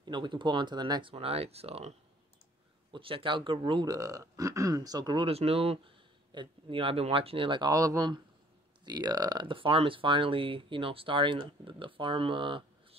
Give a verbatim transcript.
you know, we can pull on to the next one, alright? So, we'll check out Garuda. So, Garuda's new. It, you know, I've been watching it like all of them. The uh, the farm is finally, you know, starting. The, the farm, uh,